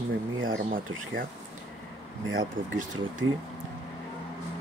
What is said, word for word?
με μία αρματοσιά με απογκιστρωτή